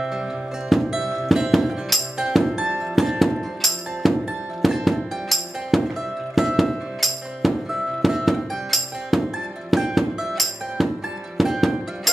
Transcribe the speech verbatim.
(no speech)